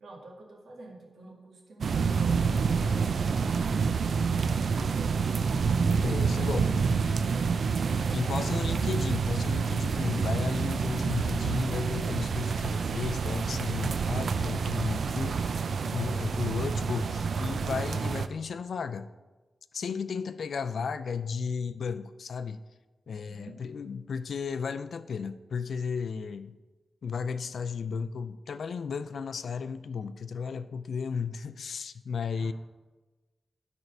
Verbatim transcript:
Pronto, é o que eu tô fazendo, tipo, no curso tem um Isso, bom. E posta no LinkedIn, posta no LinkedIn, vai ali no LinkedIn, vai ver aqueles cursos que você fez, dá uma certificado, tipo, e vai, e vai preenchendo vaga. Sempre tenta pegar vaga de banco, sabe? É, pri- porque vale muito a pena. Porque vaga de estágio de banco, trabalhar em banco na nossa área é muito bom, porque trabalha pouco e ganha muito. Mas